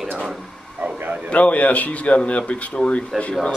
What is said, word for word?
Oh God, yeah. Oh yeah, she's got an epic story. That'd be awesome.